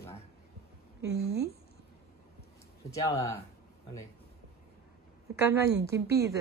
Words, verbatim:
来，咦，睡觉了，快点。刚刚眼睛闭着。